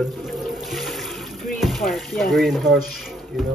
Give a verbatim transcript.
Green heart, yeah. Green hush, you know.